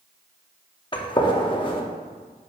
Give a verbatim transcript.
(no speech)